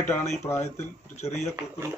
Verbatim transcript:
ാണ് ഈ പ്രായത്തിൽ ഒരു ചെറിയ ഒരു